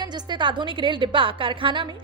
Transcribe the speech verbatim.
जिससे आधुनिक रेल डिब्बा कारखाना में